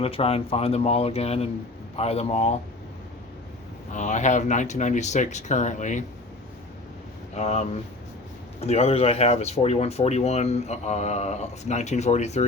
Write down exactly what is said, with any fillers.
I'm going to try and find them all again and buy them all. Uh, I have nineteen ninety-six currently. Um, and the others I have is forty-one forty-one, uh, nineteen forty-three.